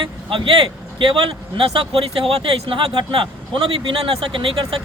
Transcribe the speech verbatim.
अब ये केवल नशाखोरी से हुआ था। इस नहा घटना कोनो भी बिना नशा के नहीं कर सकते।